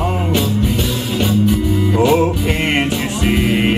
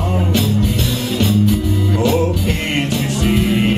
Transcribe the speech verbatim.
Oh, can't you see?